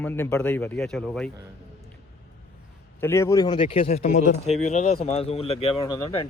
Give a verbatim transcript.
ਨਿਬੜਦਾ ਹੀ ਵਧੀਆ। ਚਲੋ ਬਾਈ ਚੱਲੀਏ ਪੂਰੀ ਹੁਣ ਦੇਖੀਏ ਸਿਸਟਮ ਉਧਰ। ਉੱਥੇ ਵੀ ਉਹਨਾਂ ਦਾ ਸਮਾਨ ਸਮੂਨ ਲੱਗਿਆ ਵਾ ਹੁਣ ਉਹਨਾਂ ਦਾ ਟੈਂਟ